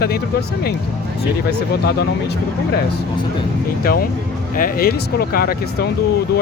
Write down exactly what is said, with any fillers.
está dentro do orçamento. Sim. Ele vai ser votado anualmente pelo Congresso. Nossa, então, é, eles colocaram a questão do, do